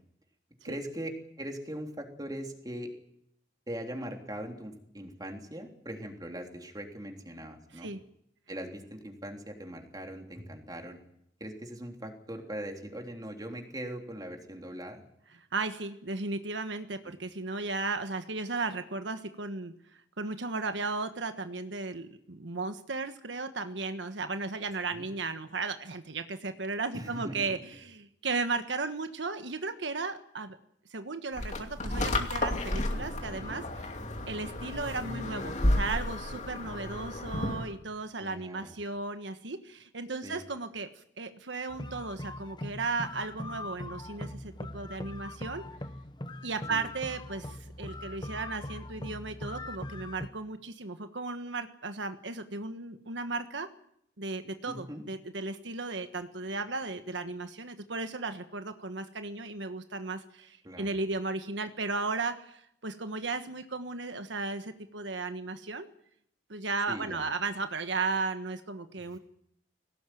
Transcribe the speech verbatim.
¿Crees que crees que un factor es que te haya marcado en tu inf infancia? Por ejemplo, las de Shrek que mencionabas, ¿no? Sí. Que las viste en tu infancia, te marcaron, te encantaron. ¿Crees que ese es un factor para decir: "Oye, no, yo me quedo con la versión doblada"? Ay, sí, definitivamente, porque si no ya, o sea, es que yo esa la recuerdo así con con mucho amor. Había otra también del Monsters, creo, también, o sea, bueno, esa ya no era Sí. niña, a lo mejor adolescente, yo qué sé, pero era así como que que me marcaron mucho, y yo creo que era, a v según yo lo recuerdo, pues, obviamente eran películas que además el estilo era muy nuevo, o sea, algo supernovedoso y todo, o sea, la Claro. animación y así. Entonces, Sí. como que, eh, fue un todo, o sea, como que era algo nuevo en los cines ese tipo de animación, y Sí. aparte, pues, el que lo hicieran así en tu idioma y todo, como que me marcó muchísimo. Fue como un mar o sea, eso, te digo, un una marca de de todo, Ujú. de del estilo de tanto de habla de de la animación. Entonces, por eso las recuerdo con más cariño y me gustan más en el Claro. idioma original. Pero ahora, pues, como ya es muy común, eh, o sea, ese tipo de animación, pues ya, Sí, bueno, ya. ha avanzado, pero ya no es como que un